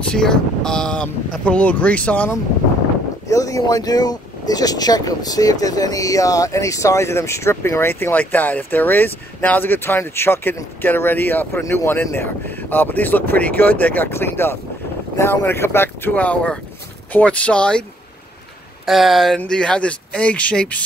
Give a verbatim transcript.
here. Um, I put a little grease on them. The other thing you want to do is just check them, see if there's any uh, any signs of them stripping or anything like that. If there is, now's a good time to chuck it and get it ready, uh, put a new one in there. Uh, but these look pretty good. They got cleaned up. Now I'm going to come back to our port side, and you have this egg-shaped